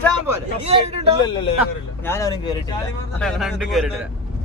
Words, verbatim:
ഞാൻ അവനും കേറിയിട്ടില്ല. രണ്ടും കേറിയിട്ടില്ല.